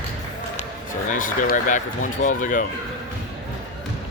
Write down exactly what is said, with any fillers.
So Rangers go right back with one twelve to go.